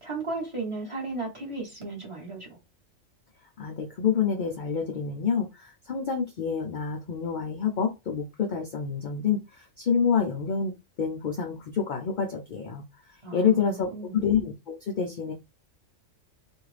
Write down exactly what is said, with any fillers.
참고할 수 있는 사례나 팁이 있으면 좀 알려줘. 아, 네. 그 부분에 대해서 알려드리면요. 성장 기회나 동료와의 협업, 또 목표 달성 인정 등 실무와 연결된 보상 구조가 효과적이에요. 예를 아, 들어서 구글은 복수 대신에